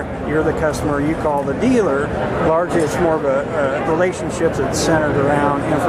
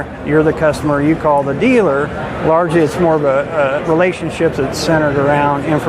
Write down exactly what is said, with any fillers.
You're the customer, you call the dealer. Largely, it's more of a, a relationship that's centered around information.